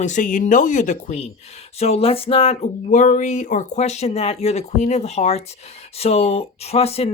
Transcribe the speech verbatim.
So you know you're the queen. So let's not worry or question that. You're the queen of the hearts. So trust in